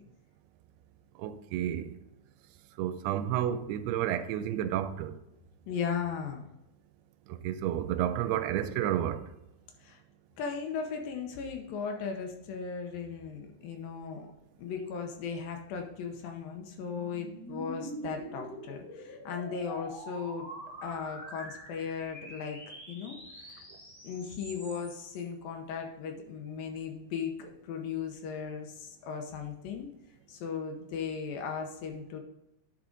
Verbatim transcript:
Okay. So somehow people were accusing the doctor. Yeah, Okay, so the doctor got arrested or what? kind of a thing. So he got arrested in, you know, because they have to accuse someone. So it was that doctor, and they also uh, conspired, like, you know, he was in contact with many big producers or something. So they asked him to